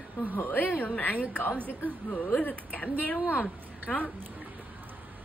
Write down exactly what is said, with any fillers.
hửi, nhưng mà mình ăn như cỏ mình sẽ cứ hửi được cái cảm giác đúng không? Đó.